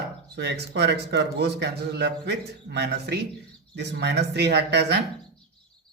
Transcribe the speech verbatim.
So x square x square goes cancels, left with minus three. This minus three act as an